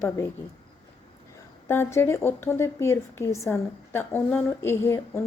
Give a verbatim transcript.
ਪਵੇਗੀ। ਤਾਂ ਜਿਹੜੇ ਉੱਥੋਂ ਦੇ ਪੀਰ ਫਕੀਰ ਸਨ ਤਾਂ ਉਹਨਾਂ ਨੂੰ ਇਹ